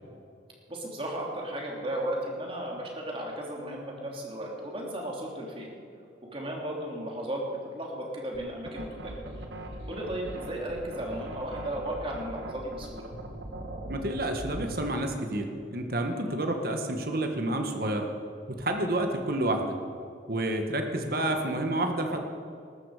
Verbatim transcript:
بُص بصراحة أكتر حاجة بتضيّع وقتي إن أنا باشتغل على كذا مهمة في نفس الوقت، وبانسى أنا وصلت لفين، وكمان برضه الملاحظات بتتلخبط كده بين أماكن مختلفة. قُل لي طيب إزاي أركّز على مهمة واحدة وأرجع لملاحظاتي بسهولة؟ ما تقلقش، ده بيحصل مع ناس كتير. انت ممكن تجرب تقسم شغلك لمهام صغيرة وتحدد وقت لكل واحدة، وتركز بقى في مهمة واحدة لحد